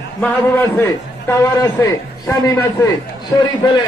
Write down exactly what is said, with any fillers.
মাহবুব আছে, টাওয়ার আছে, শামিম আছে, শরীফ